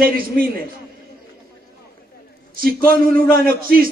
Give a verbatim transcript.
τέσσερις μήνες. Σηκώνουν ουρανοξύστες.